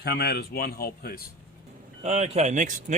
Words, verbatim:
come out as one whole piece. Okay, next. next